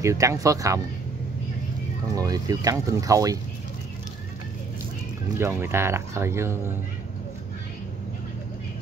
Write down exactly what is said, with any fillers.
Kêu trắng phớt hồng, có người kêu trắng tinh khôi, cũng do người ta đặt thôi chứ